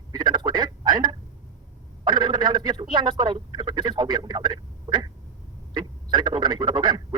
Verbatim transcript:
visit underscore date and under the we have the P S two. P underscore I D. This is how we are going to calculate. Okay. See, select the program, equal the program.